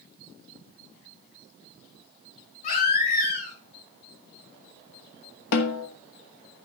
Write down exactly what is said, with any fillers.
(no speech)